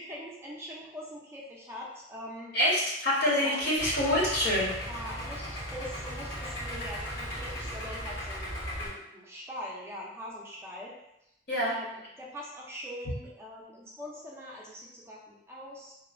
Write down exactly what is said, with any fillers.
Übrigens einen schönen großen Käfig hat. Ähm, Echt? Habt ihr den Käfig geholt? Schön. Ja, richtig groß, nicht das Käfig, sondern halt so ein, ein Stall, ja, ein Hasenstall. Ja. Ähm, der passt auch schön ähm, ins Wohnzimmer, also sieht sogar gut aus.